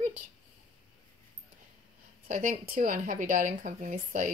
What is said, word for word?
Great. So I think too on Happy Dotting Company's site,